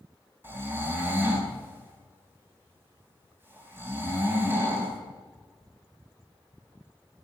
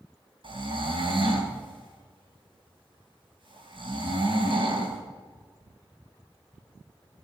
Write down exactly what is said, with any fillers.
(no speech)